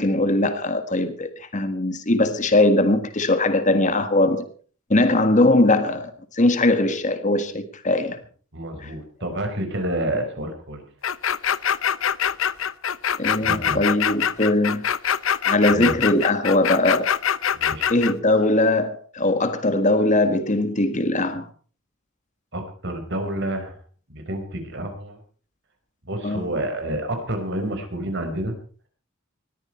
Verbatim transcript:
نقول لأ طيب إحنا هنسقيه بس شاي، ده ممكن تشرب حاجة تانية قهوة. هناك عندهم لأ، ما تسقيش حاجة غير الشاي، هو الشاي كفاية يعني. مظبوط. طب هات لي كده سؤال كويس. آه، طيب آه، على ذكر القهوة بقى، ماشي. إيه الدولة أو أكتر دولة بتنتج القهوة؟ أكتر دولة بتنتج قهوة، بص هو آه. آه، أكتر نوعين مشهورين عندنا